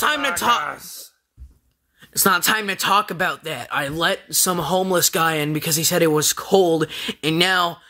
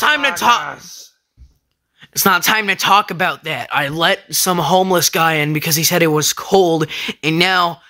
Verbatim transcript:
time to talk. It's not time to talk about that. I let some homeless guy in because he said it was cold, and now